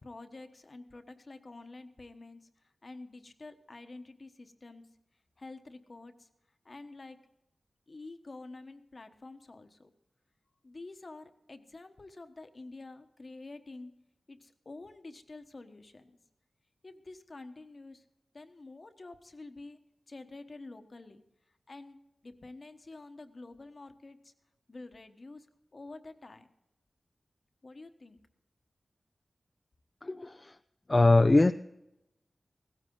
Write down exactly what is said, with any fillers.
projects and products like online payments and digital identity systems, health records, and like e-government platforms also. These are examples of the India creating its own digital solutions. If this continues, then more jobs will be generated locally and dependency on the global markets will reduce over the time. What do you think? Uh, yes,